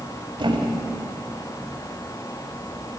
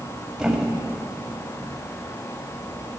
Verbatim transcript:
(no speech)